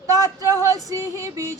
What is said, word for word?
তাত্র হসি